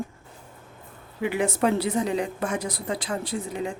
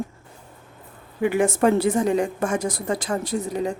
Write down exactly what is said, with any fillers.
इडल्या स्पंजी झालेल्या आहेत, भाज्यासुद्धा छान शिजलेल्या आहेत.